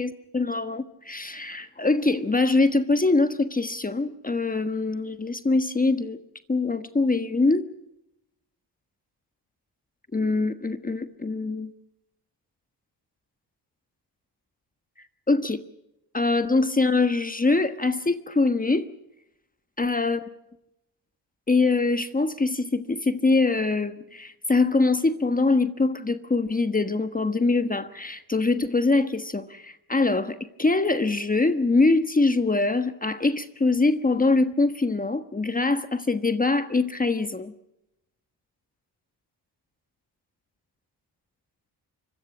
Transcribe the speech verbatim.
C'est marrant. Ok, bah je vais te poser une autre question. Euh, laisse-moi essayer de trou- en trouver une. Hum, hum, hum, hum. Ok. Euh, donc c'est un jeu assez connu. Euh, et euh, je pense que si c'était, c'était, euh, ça a commencé pendant l'époque de Covid, donc en deux mille vingt. Donc je vais te poser la question. Alors, quel jeu multijoueur a explosé pendant le confinement grâce à ses débats et trahisons?